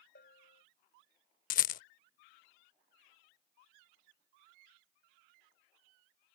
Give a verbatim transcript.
(no speech)